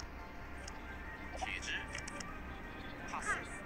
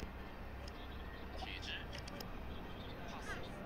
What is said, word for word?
铁之，怕死。